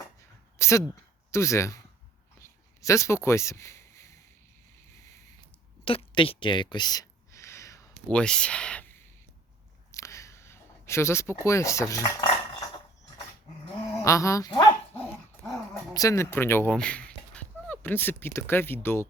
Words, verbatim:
Все, Тузе, заспокойся. Так таке якось. Ось. Що, заспокоївся вже? Ага. Це не про нього. Ну, в принципі, таке відео.